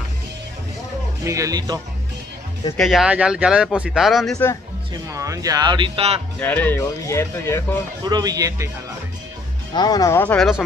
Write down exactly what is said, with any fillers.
Miguelito. Es que ya, ya, ya le depositaron, dice. Simón, ya ahorita. Ya le llegó billete, viejo. Puro billete, a la vez. Vámonos, vamos a ver los